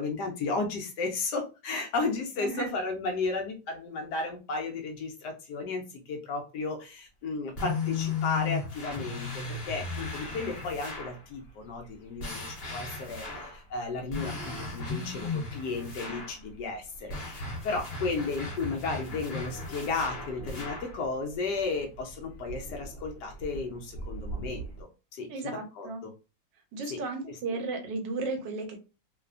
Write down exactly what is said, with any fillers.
Intanzi oggi stesso oggi stesso farò in maniera di farmi mandare un paio di registrazioni anziché proprio, mhmm, partecipare attivamente, perché appunto dipende poi anche dal tipo, no, di riunione. Ci può essere, ehm, la riunione appunto come ti dicevo col cliente, lì ci devi essere. Però quelle in cui magari vengono spiegate determinate cose, possono poi essere ascoltate in un secondo momento. Sì, son Esatto. d'accordo. Giusto Sì, sì, anche sì. per ridurre quelle che